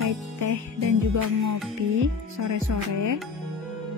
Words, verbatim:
teh dan juga ngopi sore-sore.